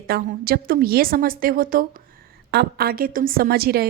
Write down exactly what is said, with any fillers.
देता हूँ। जब तुम ये समझते हो तो अब आगे तुम समझ ही रहे